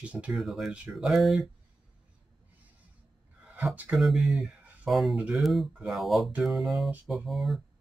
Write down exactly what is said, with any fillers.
Season two of the Laser Suit Larry. That's going to be fun to do because I love doing those before.